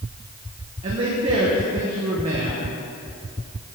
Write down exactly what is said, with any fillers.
And they dared to enter a man